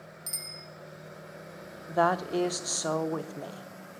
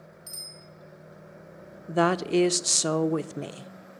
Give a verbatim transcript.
That is so with me.